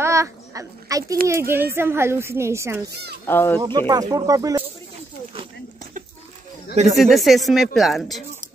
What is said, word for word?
Uh, I think you're getting some hallucinations. Okay. Passport copy. This is the sesame plant.